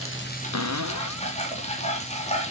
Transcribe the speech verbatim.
(no speech)